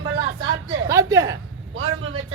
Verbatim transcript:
சாப்பிட்டு சாப்பிட்டு குழம்பு வச்சு